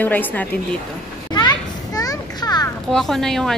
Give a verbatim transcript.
Yung rice natin dito. Nakuha ko na yung